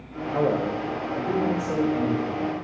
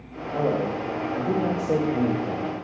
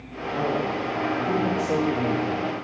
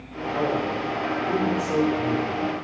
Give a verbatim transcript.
Oh, I did not say anything.